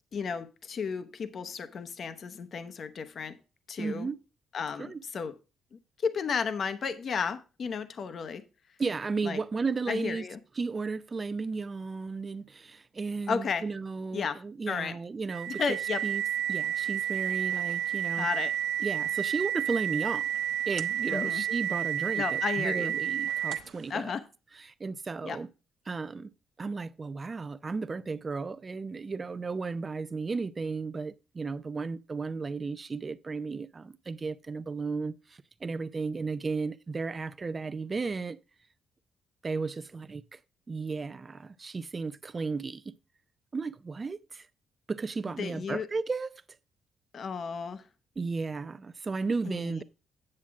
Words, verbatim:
you know, to people's circumstances and things are different too. Mhm. Sure. Um, so keeping that in mind, but yeah, you know, totally. Yeah, I mean, Like, o one of the I hear ladies, you. she ordered filet mignon and and, you Okay. know, Yeah. All yeah, right. you know, because Yep. she's yeah, she's very, like, you know Got it. yeah, so she ordered filet mignon, and, you know, Mhm. she bought a drink No, that I hear you. literally cost twenty Uh-huh. bucks, and Yep. so, um, I'm like, "Well, wow, I'm the birthday girl, and, you know, no one buys me anything," but, you know, the one the one lady, she did bring me, um, a gift and a balloon and everything, and again, thereafter that event, they was just like, "Yeah, she seems clingy." I'm like, "What? Because she bought me That a you birthday gift?" Oh. Yeah, so I knew then th